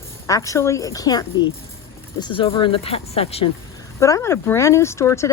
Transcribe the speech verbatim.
Actually, it can't be. This is over in the pet section. But I'm at a brand new store today.